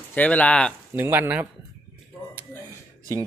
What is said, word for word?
ใช้เวลาหนึ่งวันนะครับสิ่ง